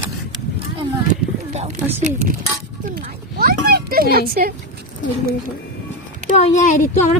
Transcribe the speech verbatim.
আছে তো নাই অল্প একটাই আছে তো ইয়া এর তো আমরা